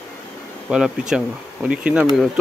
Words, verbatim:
Voilà, pichanga. Original, mira.